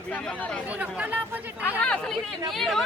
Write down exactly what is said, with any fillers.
అసలు